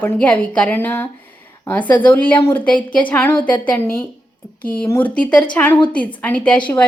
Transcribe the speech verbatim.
पण घ्यावी, कारण सजवलेल्या मूर्त्या इतक्या छान होत्या त्यांनी की मूर्ती तर छान होतीच आणि त्याशिवाय